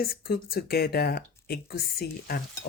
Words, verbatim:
Let's cook together egusi and